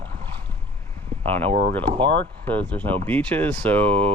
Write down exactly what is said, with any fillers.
I don't know where we're gonna park because there's no beaches, so